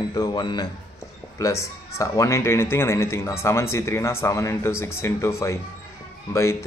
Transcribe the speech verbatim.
into one plus one into anything and anything now seven c three na seven into six into five by